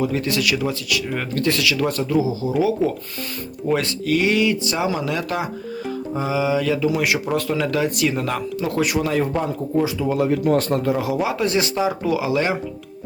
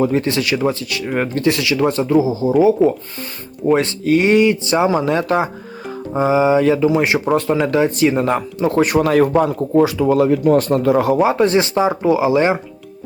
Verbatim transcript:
дві тисячі двадцять другого року. Ось, і ця монета, е, я думаю, що просто недооцінена. Ну, хоч вона і в банку коштувала відносно дороговато зі старту, але